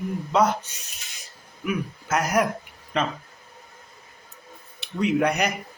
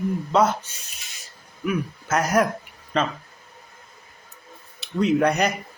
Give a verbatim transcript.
বাহ হুম হ্যাঁ হ্যাঁ না Oui, là, hein?